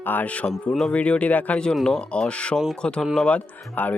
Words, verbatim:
আর সম্পূর্ণ ভিডিওটি দেখার জন্য অসংখ্য ধন্যবাদ। আর